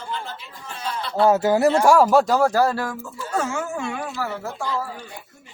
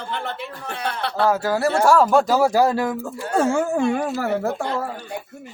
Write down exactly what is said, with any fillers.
啊，这那么长，把这么长，那嗯嗯嗯，嘛，那到。